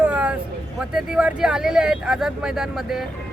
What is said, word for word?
मत्यंतरजी आलेले आहेत आझाद मैदानमध्ये.